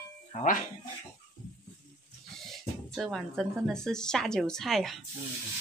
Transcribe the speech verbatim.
好了，这碗真正的是下酒菜呀、啊！嗯